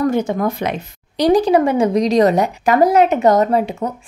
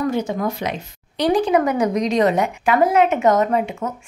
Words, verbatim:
rhythm of life. இன்னைக்கு நம்ம இந்த வீடியோல தமிழ்நாட்டு கவர்மெண்ட்டுக்கும்